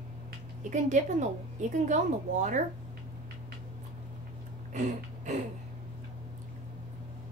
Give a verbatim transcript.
You can dip in the, you can go in the water.